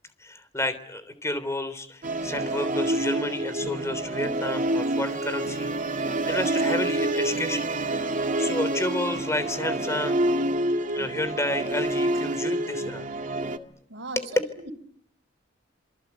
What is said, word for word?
like uh, kill balls, sent workers to Germany and soldiers to Vietnam for foreign currency, invested heavily in education. So chaebols like Samsung, you know, Hyundai, L G grew during this era. Wow, so